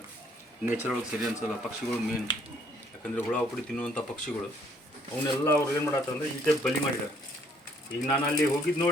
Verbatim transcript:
Nature ಒಳಗೆ ಸರಿ ಅನ್ಸಲ್ಲ ಪಕ್ಷಿಗಳು ಮೇನ್. ಯಾಕಂದರೆ ಹುಳ ಹುಪ್ಪಡಿ ತಿನ್ನುವಂಥ ಪಕ್ಷಿಗಳು ಅವನ್ನೆಲ್ಲ ಅವ್ರು ಏನು ಮಾಡತ್ತಂದ್ರೆ ಈ ಟೈಪ್ ಬಲಿ ಮಾಡಿದ್ದಾರೆ. ಈಗ ನಾನು ಅಲ್ಲಿ ಹೋಗಿದ್ದು ನೋಡಿ